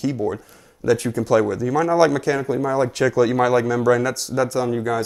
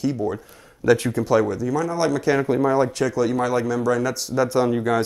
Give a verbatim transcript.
keyboard that you can play with. You might not like Mechanical, you might like Chiclet, you might like Membrane. That's that's on you guys.